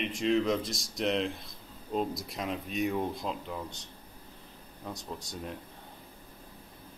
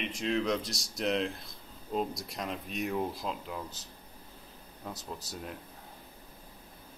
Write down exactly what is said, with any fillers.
YouTube, I've just uh, opened a can of ye old hot dogs. That's what's in it.